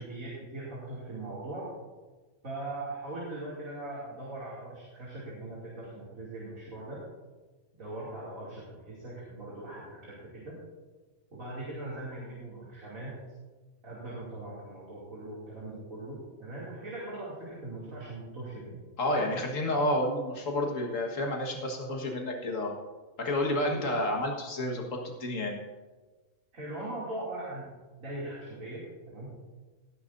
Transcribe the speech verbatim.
إيجابيات كتير أكتر في الموضوع. فحاولت دلوقتي إن أنا أدور على ورش خشب إن أنا أقدر تنفذ لي المشروع ده. دورت على ورشة كويسة كانت برضه بحاجة خفيفة كده، وبعد كده نزلنا نجيب الخامات قبل ما نطلع الموضوع كله والكلام ده كله. تمام، واحكي لك برضه على فكرة المشروع عشان ما تتوهش مني. اه يعني خلينا اه المشروع برضه بيبقى فيها، معلش بس ما اخدش منك كده. اه بعد كده قول لي بقى انت عملته ازاي وظبطته الدنيا يعني. حلو، هو الموضوع عبارة عن دايرة خشبية. تمام،